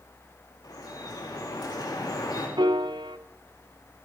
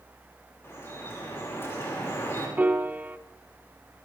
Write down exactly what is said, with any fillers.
(no speech)